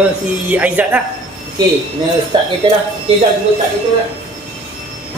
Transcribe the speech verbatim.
Si Aizat lah. Okey, kena start kereta lah. Okey Zat, cuba start kereta lah.